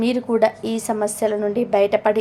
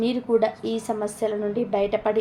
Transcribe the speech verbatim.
మీరు కూడా ఈ సమస్యల నుండి బయటపడి